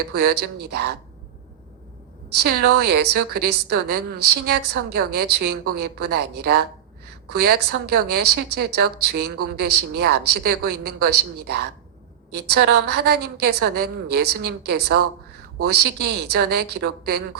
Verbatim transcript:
보여줍니다. 실로 예수 그리스도는 신약 성경의 주인공일 뿐 아니라 구약 성경의 실질적 주인공 되심이 암시되고 있는 것입니다. 이처럼 하나님께서는 예수님께서 오시기 이전에 기록된